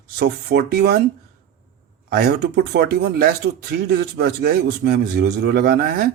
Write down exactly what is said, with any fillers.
So forty one I have to put forty one, last तो three digits बच गए, उसमें हमें जीरो जीरो लगाना है.